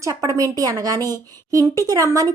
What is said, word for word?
చెప్పడం ఏంటి అనగానే ఇంటికి రమ్మని